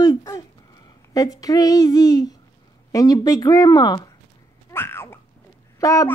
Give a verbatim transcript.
That's crazy. And your big grandma. Bob.